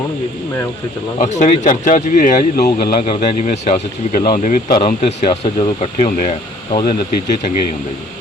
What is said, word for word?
ਹੋਣਗੇ ਜੀ, ਮੈਂ ਉੱਥੇ ਚੱਲਾਂਗਾ। ਅਕਸਰ ਹੀ ਚਰਚਾ 'ਚ ਵੀ ਰਿਹਾ ਜੀ, ਲੋਕ ਗੱਲਾਂ ਕਰਦੇ ਆ ਜਿਵੇਂ ਸਿਆਸਤ 'ਚ ਵੀ ਗੱਲਾਂ ਹੁੰਦੀਆਂ ਵੀ ਧਰਮ ਤੇ ਸਿਆਸਤ ਜਦੋਂ ਇਕੱਠੇ ਹੁੰਦੇ ਆ ਤਾਂ ਉਹਦੇ ਨਤੀਜੇ ਚੰਗੇ ਨਹੀਂ ਹੁੰਦੇ ਜੀ।